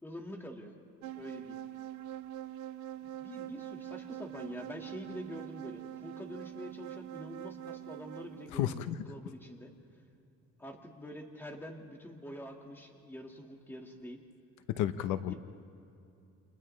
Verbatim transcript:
ılımlı kalıyor. Öyle diyeyim. Bir, bir sürü saçma sapan ya. Ben şeyi bile gördüm böyle. Hulk'a dönüşmeye çalışan inanılmaz kaslı adamları bile gördüm Hulk'un içinde. Artık böyle terden bütün boya akmış, yarısı Hulk yarısı değil. E tabi Club